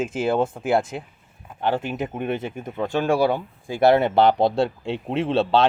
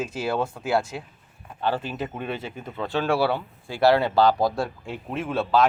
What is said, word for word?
দেখছি এই অবস্থাতেই আছে। আরও তিনটে কুড়ি রয়েছে, কিন্তু প্রচণ্ড গরম, সেই কারণে বা পদ্মার এই কুড়িগুলো বা